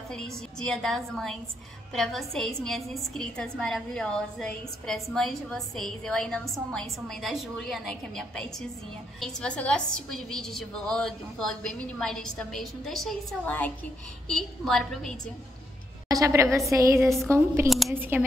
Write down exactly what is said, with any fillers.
Feliz Dia das Mães para vocês, minhas inscritas maravilhosas, para as mães de vocês. Eu ainda não sou mãe, sou mãe da Júlia, né, que é minha petzinha. E se você gosta desse tipo de vídeo, de vlog, um vlog bem minimalista mesmo, deixa aí seu like e bora pro vídeo. Vou mostrar pra vocês as comprinhas que a